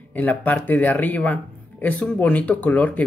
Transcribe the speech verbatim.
en la parte de arriba. Es un bonito color que